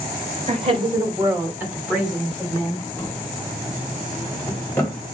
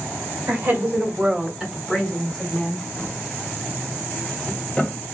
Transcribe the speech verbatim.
Our head was in a whirl at the brazenness of men.